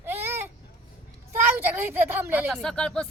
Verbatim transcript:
सकाळपासून